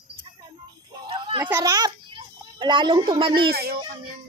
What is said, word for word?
Masarap. Lalong tumamis.